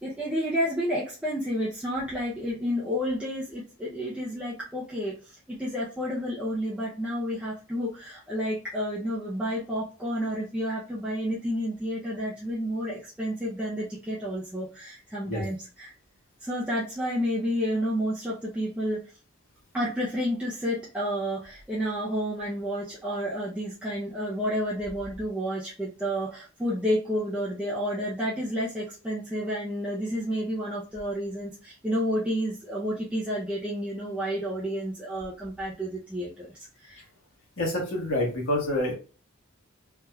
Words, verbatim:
it, it, it has been expensive. It's not like it, in old days it's it, it is like okay, it is affordable only, but now we have to like uh, you know buy popcorn, or if you have to buy anything in theater, that's been more expensive than the ticket also Yes. sometimes. So that's why maybe you know most of the people are preferring to sit uh, in a home and watch, or uh, these kind uh, whatever they want to watch with the food they cooked or they ordered, that is less expensive. And uh, this is maybe one of the reasons you know O T S, uh, O T Ts are getting you know wide audience uh, compared to the theaters. Yes, absolutely right. Because uh,